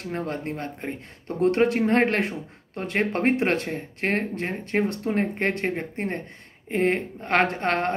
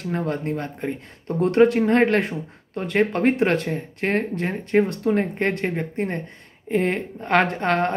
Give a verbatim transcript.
ચિહ્નવાદની વાત કરી તો ગોત્ર ચિહ્ન એટલે શું તો જે પવિત્ર છે જે જે વસ્તુને કે જે વ્યક્તિને એ આજ આ